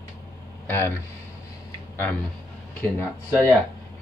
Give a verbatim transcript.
um, um, kidnapped. So yeah.